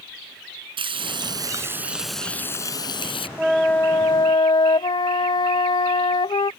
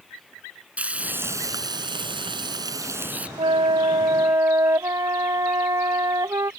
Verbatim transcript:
(no speech)